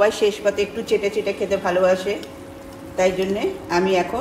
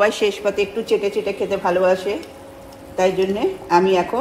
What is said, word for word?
শেষ পাতে একটু চেটে চেটে খেতে ভালোবাসে, তাই জন্যে আমি এখন